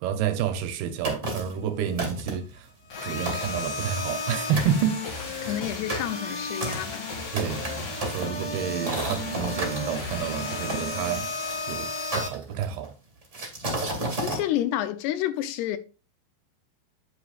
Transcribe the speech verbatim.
不要在教室睡觉，但是如果被年级主任看到了不太好。可能也是上层施压吧。对，他说如果被他同学领导看到了，就会觉得他有不好不太好。这些领导也真是不识